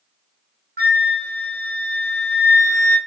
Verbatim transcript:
(no speech)